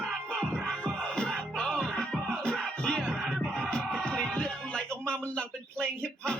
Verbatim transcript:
มันหลังเป็นเพลงฮิปฮอป